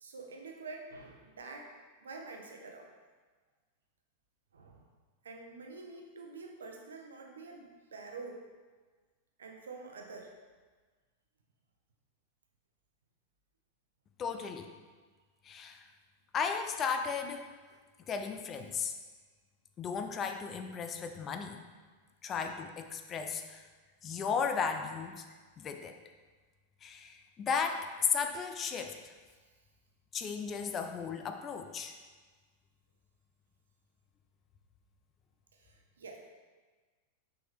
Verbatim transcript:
So inadequate, that why mindset around. And money need to be a personal, not be a borrowed and from other. Totally. I have started telling friends, don't try to impress with money, try to express your values with it. That subtle shift changes the whole approach. Yeah,